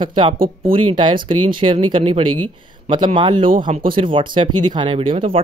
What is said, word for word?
सकते हो आपको पूरी इंटायर स्क्रीन शेयर नहीं करनी पड़ेगी। मतलब मान लो हमको सिर्फ व्हाट्सएप ही दिखाना है वीडियो में, तो